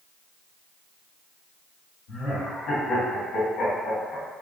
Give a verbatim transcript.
(no speech)